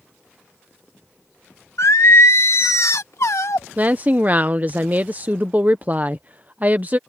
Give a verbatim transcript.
Glancing round as I made a suitable reply, I observed